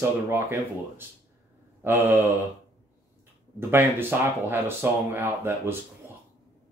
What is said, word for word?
Southern rock influenced. Uh, the band Disciple had a song out that was